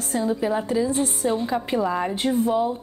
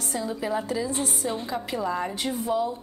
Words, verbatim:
passando pela transição capilar de volta